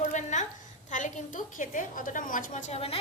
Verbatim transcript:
করবেন না, তাহলে কিন্তু খেতে অতটা মচমচে হবে না।